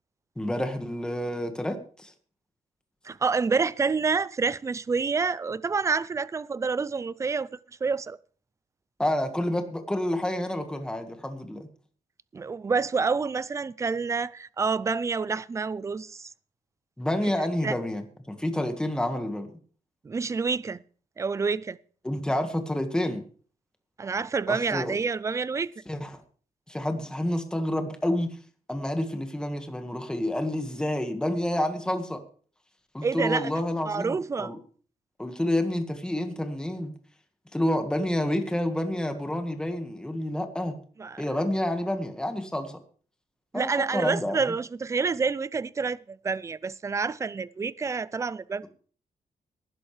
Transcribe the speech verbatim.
امبارح التلات. اه امبارح كلنا فراخ مشويه، طبعا عارف الاكله المفضله، رز وملوخيه وفراخ مشويه وسلطه. اه انا كل بك... كل حاجه هنا باكلها عادي الحمد لله. وبس. واول مثلا كلنا اه باميه ولحمه ورز. باميه انهي لا، باميه؟ عشان في طريقتين لعمل الباميه. مش الويكا او الويكا. انت عارفه الطريقتين؟ انا عارفه الباميه اصل العاديه والباميه الويكا. في في حد صاحبنا استغرب قوي اما عرف ان في باميه شبه الملوخيه، قال لي ازاي باميه يعني صلصه؟ ايه قلت له ده؟ لا والله العظيم معروفه. وال- قلت له يا ابني انت في ايه، انت منين؟ قلت له باميه ويكا وباميه بوراني باين، يقول لي لا. هي ما... باميه يعني باميه يعني في صلصه. لا، انا انا انا فكر بس ارجع. مش متخيله ازاي الويكا دي طلعت من الباميه، بس انا عارفه ان الويكا طالعه من الباميه.